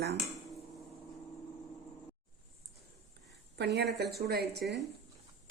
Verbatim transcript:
பணியாரக்கல் சூடாயிடுச்சு.